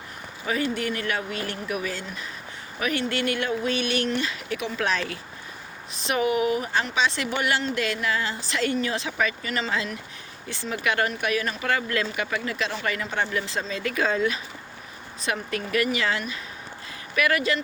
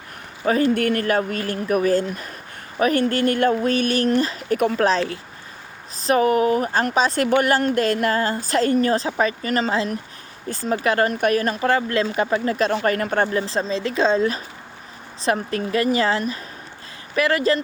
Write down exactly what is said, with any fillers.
o hindi nila willing gawin o hindi nila willing i-comply. So, ang possible lang din na sa inyo, sa part nyo naman, is magkaroon kayo ng problem kapag nagkaroon kayo ng problem sa medical, something ganyan. Pero dyan